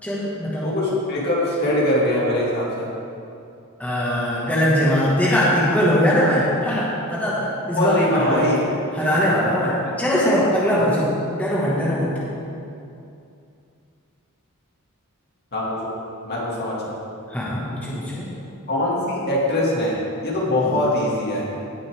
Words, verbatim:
चल वो बताओ। कुछ ब्रेकअप स्टेंड कर गया मेरे हिसाब से। आ, गलत जवाब। देखा, इक्वल हो गया ना भाई। पता था इस बार नहीं पढ़ा भाई, हराने वाला हूँ मैं। चलो चलो, अगला पूछो। डरो मत, डरो मत। हाँ पूछो। मैं पूछता हूँ अच्छा। हाँ हाँ, पूछो पूछो। कौन सी एक्ट्रेस ने, ये तो बहुत इजी है,